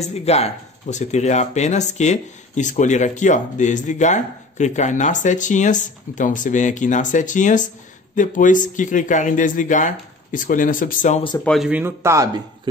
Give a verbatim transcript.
desligar. Você teria apenas que escolher aqui, ó, desligar, clicar nas setinhas. Então, você vem aqui nas setinhas. Depois que clicar em desligar, escolhendo essa opção, você pode vir no Tab.